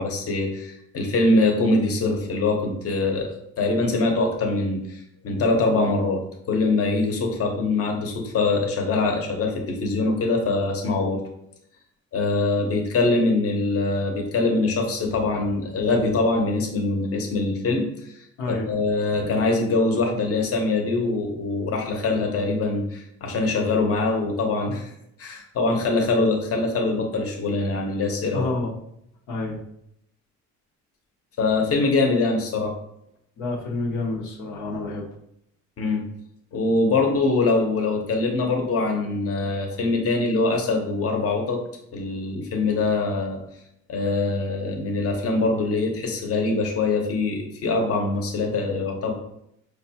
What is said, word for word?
بس الفيلم كوميدي صرف، اللي هو كنت تقريبا سمعته اكتر من من ثلاث اربع مرات. كل ما يجي صدفه اكون معدي صدفه شغال ع- شغال في التلفزيون وكده فاسمعه برضه. آه، بيتكلم ان ال... بيتكلم ان شخص طبعا غبي طبعا من اسم من اسم الفيلم. ايوه. آه، كان عايز يتجوز واحده اللي هي ساميه دي، و... وراح لخالها تقريبا عشان يشغله معاه. وطبعا طبعا خلى خاله خلى خاله يبطل الشغلانه يعني اللي هي السرقه. اه. ايوه. ففيلم جامد يعني الصراحه. لا، فيلم جامد الصراحة، انا بحبه. مم. وبرضو لو لو اتكلمنا برضو عن آه، فيلم تاني اللي هو أسد وأربع قطط. الفيلم ده آه، من الأفلام برضو اللي هي تحس غريبة شوية، في في أربع ممثلات يعتبر